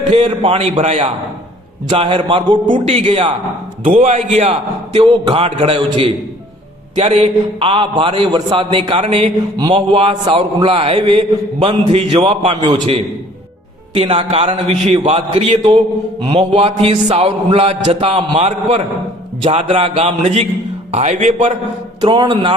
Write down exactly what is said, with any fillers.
ઠેર પાણી ભરાયા, જાહેર માર્ગો તૂટી ગયા, ધોવાઈ ગયા, તેવો ઘાટ ઘડાયો છે। ત્યારે આ ભારે વરસાદને કારણે મહુવા સાવરકુંડલા હાઈવે બંધ થઈ જવા પામ્યો છે। તેના કારણ વિશે વાત કરીએ તો મહુવાથી સાવરકુંડલા જતા માર્ગ પર જાદરા ગામ નજીક હાઈવે પર ત્રણ